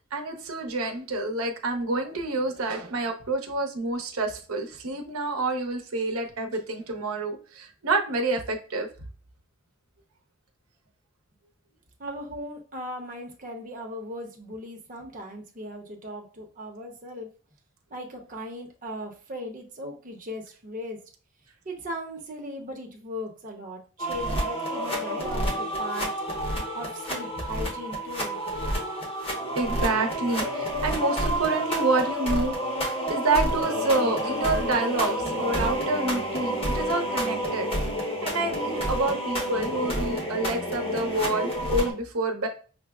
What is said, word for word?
And it's so gentle, like I'm going to use that. My approach was more stressful. Sleep now or you will fail at everything tomorrow. Not very effective. Our own uh, minds can be our worst bullies sometimes. We have to talk to ourselves like a kind uh, friend. It's okay, just rest. It sounds silly, but it works a lot. Chase healthy diet is a part of sleep hygiene too. Exactly. And most importantly, what you know is that those uh, inner dialogues or outer routine, it is all connected. And I read about people who read a legs up the wall goes before bed